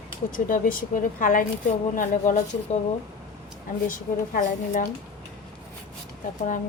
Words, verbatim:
কচুটা বেশি করে ফালাই নিতে হবো, নাহলে গলা চুলকাবো। আমি বেশি করে ফালাই নিলাম। তারপর আমি